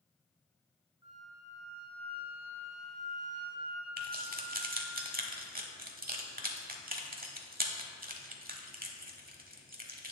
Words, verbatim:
(no speech)